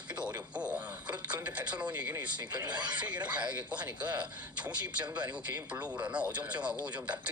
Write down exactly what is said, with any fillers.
기도 어렵고 어. 그런데 뱉어놓은 얘기는 있으니까 세계는 가야겠고 하니까 공식 입장도 아니고 개인 블로그라는 어정쩡하고 좀 납득